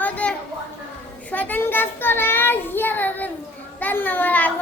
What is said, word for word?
শয়তান কাজ করে ইয়ার তার নাম